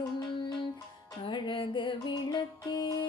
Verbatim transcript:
அழகு விளக்கே